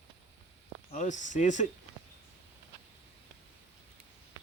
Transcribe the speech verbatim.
അത് സൈസ്